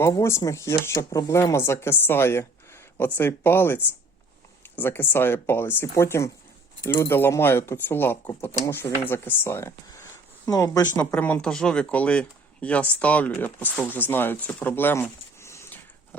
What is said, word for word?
В А вісім є ще проблема, закисає оцей палець, закисає палець, і потім люди ламають оцю лапку, тому що він закисає. Ну, обично при монтажові, коли я ставлю, я просто вже знаю цю проблему,